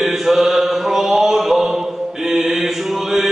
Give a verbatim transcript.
Is